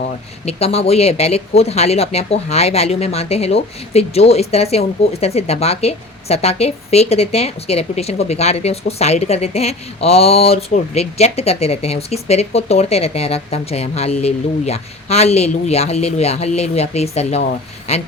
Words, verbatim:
और निकम्मा वही है, पहले खुद हाले लो, अपने आप को हाई वैल्यू में मानते हैं लोग, फिर जो इस तरह से उनको इस तरह से दबा के सता के फेंक देते हैं, उसके रेपुटेशन को बिगाड़ देते हैं, उसको साइड कर देते हैं और उसको रिजेक्ट करते रहते हैं, उसकी स्पिरिट को तोड़ते रहते हैं। रक्तम Jayam, hallelujah hallelujah hallelujah hallelujah, praise the Lord. And